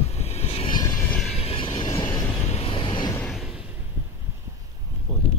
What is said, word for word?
Ой.